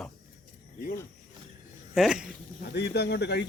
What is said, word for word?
ഏ അത് ഇതങ്ങോട്ട് കഴിക്കും.